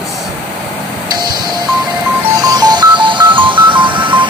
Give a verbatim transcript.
(no speech)